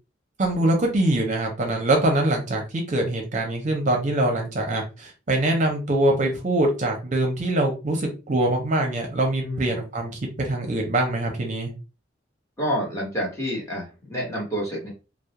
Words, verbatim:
ฟังดูแล้วก็ดีอยู่นะครับตอนนั้นแล้วตอนนั้นหลังจากที่เกิดเหตุการณ์นี้ขึ้นตอนที่เราหลังจากอะไปแนะนำตัวไปพูดจากเดิมที่เรารู้สึกกลัวมากๆเนี่ยเรามีเปลี่ยนความคิดไปทางอื่นบ้างไหมครับทีนี้ก็หลังจากที่อะแนะนำตัวเสร็จเนี่ย